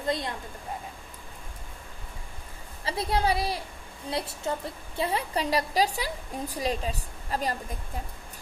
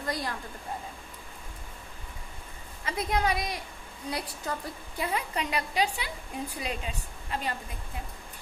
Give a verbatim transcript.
वही यहाँ पे बता रहा है। अब देखिए हमारे नेक्स्ट टॉपिक क्या है, कंडक्टर्स एंड इंसुलेटर्स। अब यहाँ पे देखते हैं